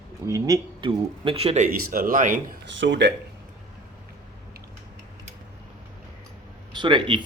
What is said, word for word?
we need to make sure that it's aligned so that so that if